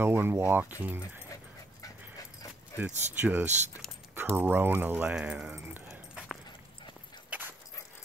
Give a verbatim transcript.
Going walking, it's just Corona land.